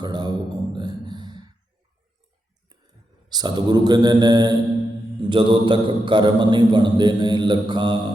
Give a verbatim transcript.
ਪੜਾਓ ਆਉਂਦਾ ਹੈ। ਸਤਿਗੁਰੂ ਕਹਿੰਦੇ ਨੇ ਜਦੋਂ ਤੱਕ ਕਰਮ ਨਹੀਂ ਬਣਦੇ ਨੇ ਲੱਖਾਂ